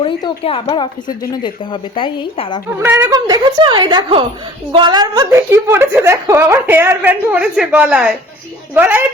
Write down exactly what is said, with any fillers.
পরেই তো ওকে আবার অফিসের জন্য যেতে হবে, তাই এই তাড়াহুড়ো। তোমরা এরকম দেখেছো? এই দেখো গলার মধ্যে কি পড়েছে, দেখো আমার হেয়ার ব্যান্ড পড়েছে গলায়, গলায়